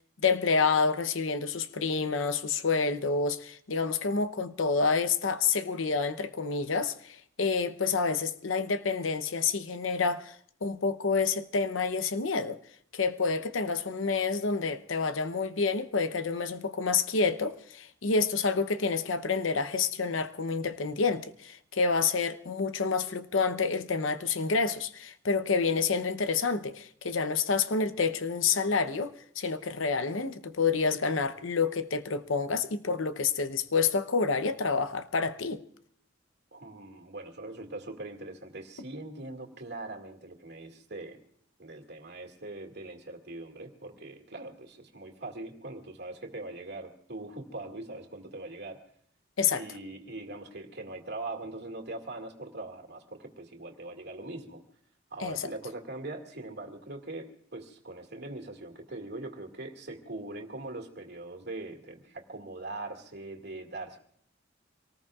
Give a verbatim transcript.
de empleados recibiendo sus primas, sus sueldos, digamos que como con toda esta seguridad, entre comillas, eh, pues a veces la independencia sí genera un poco ese tema y ese miedo, que puede que tengas un mes donde te vaya muy bien y puede que haya un mes un poco más quieto. Y esto es algo que tienes que aprender a gestionar como independiente, que va a ser mucho más fluctuante el tema de tus ingresos, pero que viene siendo interesante, que ya no estás con el techo de un salario, sino que realmente tú podrías ganar lo que te propongas y por lo que estés dispuesto a cobrar y a trabajar para ti. Mm, Bueno, eso resulta súper interesante. Sí entiendo claramente lo que me dices de- del tema este de, de la incertidumbre, porque claro, pues es muy fácil cuando tú sabes que te va a llegar tu pago y sabes cuánto te va a llegar. Exacto. Y, y digamos que, que no hay trabajo, entonces no te afanas por trabajar más porque pues igual te va a llegar lo mismo. Ahora sí la Exacto. cosa cambia, sin embargo creo que pues con esta indemnización que te digo, yo creo que se cubren como los periodos de, de- de acomodarse, de darse